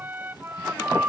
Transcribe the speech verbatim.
(no speech)